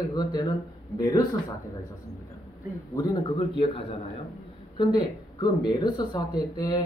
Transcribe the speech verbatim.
그때는 메르스 사태가 있었습니다. 네. 우리는 그걸 기억하잖아요. 근데 그 메르스 사태 때